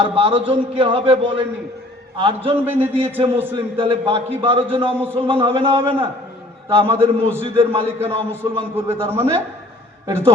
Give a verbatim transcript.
আর বারো জন কে হবে বলেনি, আটজন বেঁধে দিয়েছে মুসলিম, তাহলে বাকি বারো জন অমুসলমান হবে না হবে না? তা আমাদের মসজিদের মালিকানা অমুসলমান করবে, তার মানে এটা তো